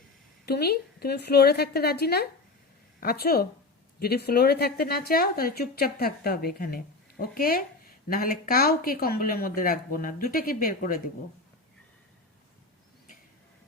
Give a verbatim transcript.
তুমি তুমি ফ্লোরে থাকতে রাজি না আছো? যদি ফ্লোরে থাকতে না চাও তাহলে চুপচাপ থাকতে হবে এখানে, ওকে? না হলে কাউকে কম্বলের মধ্যে রাখবো না, দুটাকে বের করে দেব।